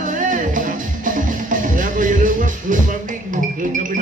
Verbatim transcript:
แล้วก็อย่าลืมว่าคืนวันนี้คืนกันไป